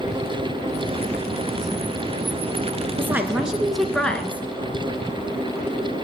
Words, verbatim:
Besides, why shouldn't you take bribes?